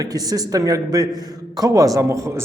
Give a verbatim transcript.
taki system jakby koła